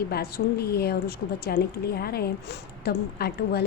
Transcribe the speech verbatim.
बात सुन ली है और उसको बचाने के लिए आ रहे हैं, तब ऑटो वाले